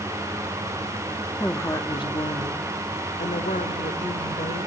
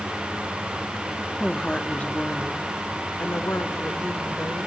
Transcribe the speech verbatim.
Her heart was warming, and the words were easy, baby.